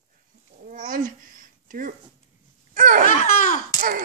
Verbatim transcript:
One, two.